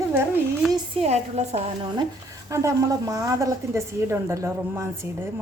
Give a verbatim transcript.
വെറും ഈസി ആയിട്ടുള്ള സാധനമാണ്. അത് നമ്മളെ മാതളത്തിൻ്റെ സീഡുണ്ടല്ലോ, റുമ്മാൻ സീഡ്,